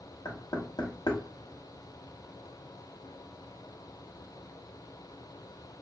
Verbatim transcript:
(no speech)